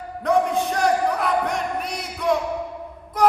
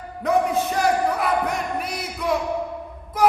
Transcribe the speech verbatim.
no Meshach, no Abednego.